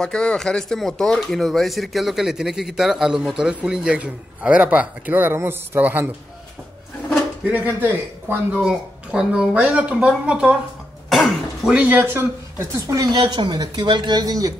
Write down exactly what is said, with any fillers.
Acaba de bajar este motor y nos va a decir qué es lo que le tiene que quitar a los motores full injection. A ver, apá, aquí lo agarramos trabajando. Miren, gente, cuando, cuando vayan a tumbar un motor full injection, este es full injection, miren, aquí va el que es de inyectar.